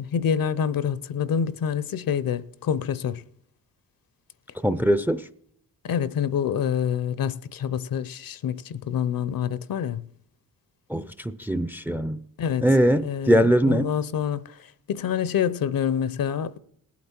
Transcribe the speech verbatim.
Hediyelerden böyle hatırladığım bir tanesi şeyde kompresör. Kompresör. Evet hani bu e, lastik havası şişirmek için kullanılan alet var ya. Oh, çok iyiymiş ya. Evet. E, E, diğerleri ne? ondan sonra bir tane şey hatırlıyorum mesela.